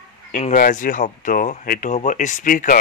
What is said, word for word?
ইংৰাজী শব্দ, এইটো হ'ব স্পিকাৰ।